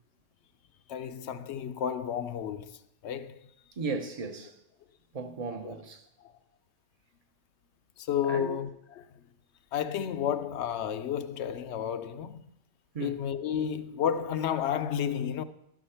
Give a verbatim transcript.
That is something you call wormholes, right? Yes, yes. Wo- Wormholes. And So I think what uh, you were telling about, you know, it hmm, may be what now I'm believing, you know.